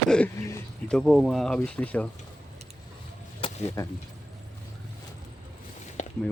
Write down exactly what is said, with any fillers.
Ito po mga kabisnes, oh. Ayan.